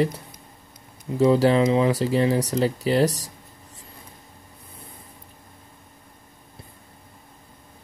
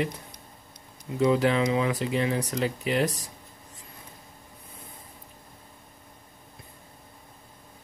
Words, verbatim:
Go down once again and select yes.